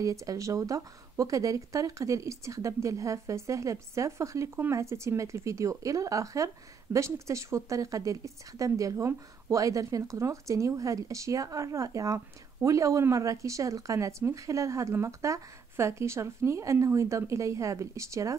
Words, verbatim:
الجودة، وكذلك الطريقة ديال الاستخدام ديالها فسهلة بزاف. فخليكم مع تتمة الفيديو الى الاخر باش نكتشفوا الطريقة ديال الاستخدام ديالهم، وايضا فين نقدروا نغتنيو هاد الاشياء الرائعة. واللي اول مرة كيشاهد القناة من خلال هذا المقطع فكيشرفني انه ينضم اليها بالاشتراك